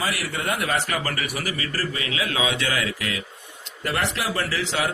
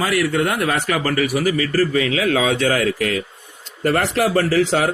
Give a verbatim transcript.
மாதிரி இருக்கிறதா அந்த வாஸ்குலர் பண்டில்ஸ் வந்து மிட் ரிப் வெயின்ல லார்ஜரா இருக்கு. The vascular bundles are